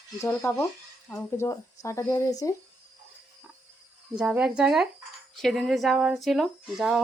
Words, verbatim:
জল খাবো, আর ওকে জল চাটা দিয়ে দিয়েছি। যাবে এক জায়গায়, সেদিন যে যাওয়ার ছিল যাওয়া